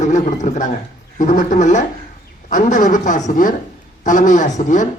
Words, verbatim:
கொடுத்திருக்கிறாங்க. இது மட்டுமல்ல, அந்த வகுப்பாசிரியர், தலைமை ஆசிரியர்,